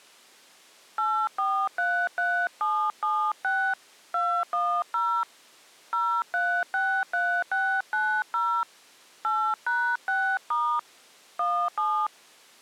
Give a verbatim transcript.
(no speech)